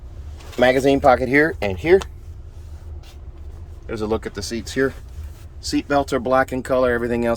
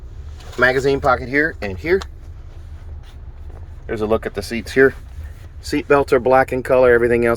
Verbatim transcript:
magazine pocket here and here. There's a look at the seats here. Seat belts are black in color, everything else